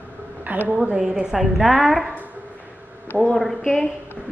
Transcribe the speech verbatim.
algo de desayunar porque